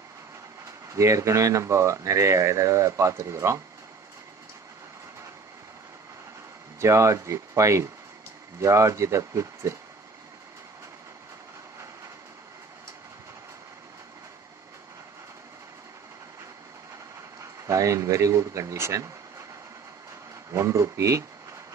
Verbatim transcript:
இது ஏற்கனவே நம்ம நிறைய தடவை பார்த்துருக்குறோம். George five, George the fifth. in very good condition. one rupee.